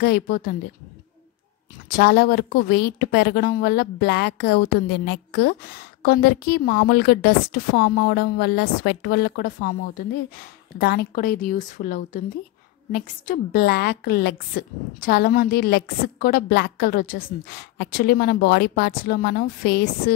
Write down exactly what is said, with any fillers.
బ్లాక్గా అయిపోతుంది. చాలా వరకు వెయిట్ పెరగడం వల్ల బ్లాక్ అవుతుంది నెక్. కొందరికి మామూలుగా డస్ట్ ఫామ్ అవడం వల్ల, స్వెట్ వల్ల కూడా ఫామ్ అవుతుంది. దానికి కూడా ఇది యూస్ఫుల్ అవుతుంది. Next black legs. చాలామంది లెగ్స్కి కూడా బ్లాక్ కలర్ వచ్చేస్తుంది. యాక్చువల్లీ మన బాడీ పార్ట్స్లో మనం ఫేస్